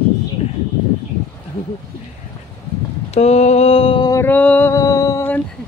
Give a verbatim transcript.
Turun.